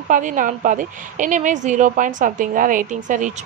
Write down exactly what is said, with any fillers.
பாதி நான் பாதி. இனிமேல் ஜீரோ பாயிண்ட் சம்திங் தான் ரேட்டிங்ஸை ரீச்